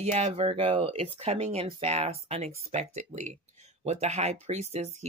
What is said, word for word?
Yeah, Virgo, it's coming in fast, unexpectedly. With the High Priestess